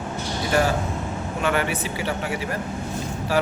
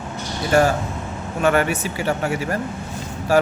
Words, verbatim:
এটা ওনারা রিসিপ্ট কেটে আপনাকে দেবেন।